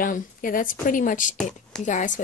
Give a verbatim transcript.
Um, yeah, that's pretty much it, you guys.